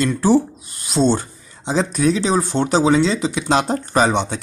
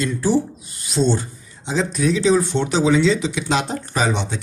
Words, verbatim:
Into four. अगर three की table four तक बोलेंगे तो कितना आता है, ट्वेल्व आता है।